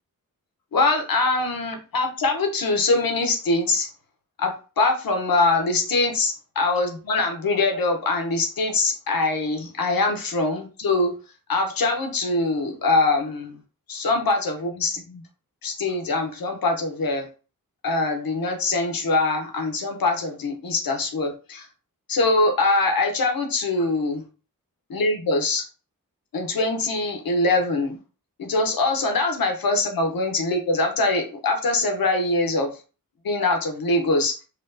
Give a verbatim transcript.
Well, um, I've traveled to so many states. Apart from uh, the states I was born and bred up, and the states I I am from. So I've traveled to um some parts of Ogun St- State and some parts of the uh the North Central and some parts of the East as well. So uh, I traveled to Lagos in twenty eleven. It was awesome. That was my first time of going to Lagos after after several years of being out of Lagos.